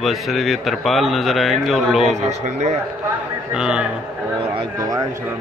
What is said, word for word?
बस सिर्फ ये तरपाल नजर आएंगे और लोग हाँ और आज दुआएं